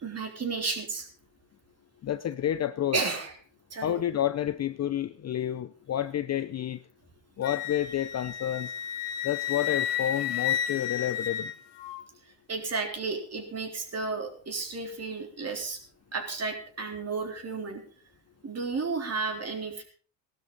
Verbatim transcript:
machinations. That's a great approach. How Sorry. did ordinary people live? What did they eat? What were their concerns? That's what I found most relatable. Exactly, it makes the history feel less abstract and more human. Do you have any